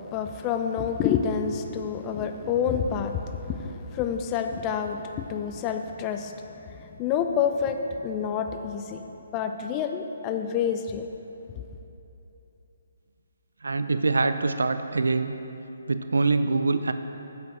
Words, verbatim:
uh, from no guidance to our own path, from self doubt to self trust. No perfect, not easy, but real, always real. And if we had to start again with only Google